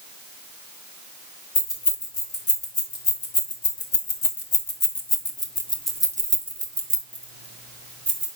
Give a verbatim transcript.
(no speech)